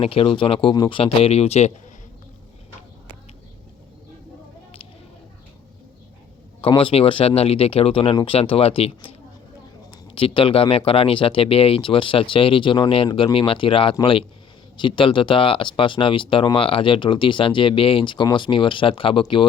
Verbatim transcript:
ખેડૂતોને ખૂબ નુકસાન થઈ રહ્યું છે। કમોસમી વરસાદના લીધે ખેડૂતોને નુકસાન થવાથી ચિત્તલ ગામે કરાની સાથે બે ઇંચ વરસાદ, શહેરીજનોને ગરમીમાંથી રાહત મળી। ચિત્તલ તથા આસપાસના વિસ્તારોમાં આજે ઢળતી સાંજે બે ઇંચ કમોસમી વરસાદ ખાબક્યો।